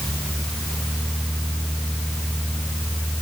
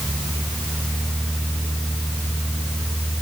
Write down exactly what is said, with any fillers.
(no speech)